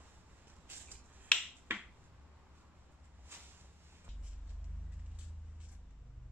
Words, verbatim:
(no speech)